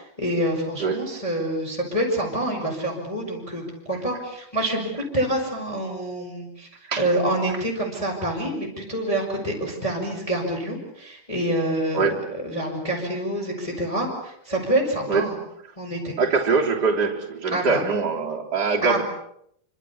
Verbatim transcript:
et heu, Ouais. franchement, ce ça peut être sympa, hein. Il va faire beau, donc heu, pourquoi pas? Moi, je fais beaucoup de terrasses, hein, en, mmh, heu, en été comme ça à Paris, mais plutôt vers côté Austerlitz, gare de Lyon et heu, Ouais. vers le Café Rose et cetera. Ça peut être sympa, Ouais. hein, en été. Ah, Café Rose, je connais, parce que Ah j'habitais à bah, Lyon, à à Gare ah